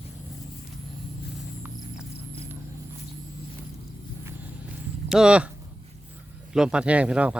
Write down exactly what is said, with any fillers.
เออลมพัดแห้งพี่น้อง